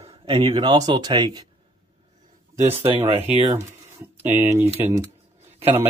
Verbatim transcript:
And you can also take this thing right here and you can kind of make